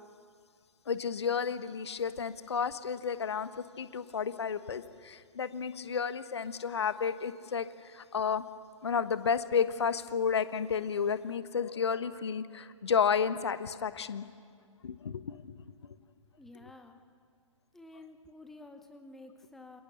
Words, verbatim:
which is really delicious, and its cost is like around fifty to forty-five rupees. That makes really sense to have it. It's like uh, one of the best breakfast food, I can tell you, that makes us really feel joy and satisfaction. Yeah, and puri also makes uh,